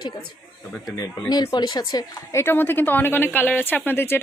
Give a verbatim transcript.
ঠিক আছে, nail polish আছে। এটার মধ্যে কিন্তু অনেক অনেক কালার আছে, আপনাদের যেটা